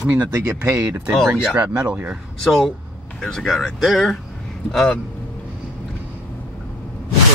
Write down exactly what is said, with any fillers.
I mean that they get paid if they oh, bring yeah. scrap metal here. So there's a guy right there. Um,